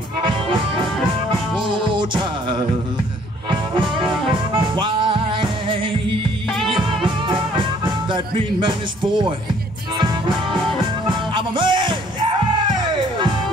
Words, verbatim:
Oh, child, why that mean man is boy? I'm a man.